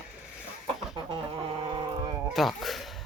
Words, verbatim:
Так.